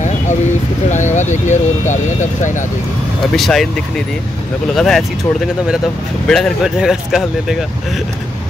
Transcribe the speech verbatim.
अभी इसको चढ़ाने के बाद एक लेयर और उतार देंगे तब शाइन आ जाएगी। अभी शाइन दिख नहीं रही, मेरे को लगा था ऐसी छोड़ देंगे तो मेरा तो बेड़ा करके हो जाएगा इसका हल लेने का।